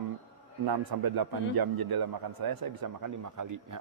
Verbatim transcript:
enam sampai delapan hmm. jam jendela makan saya, saya bisa makan lima kali.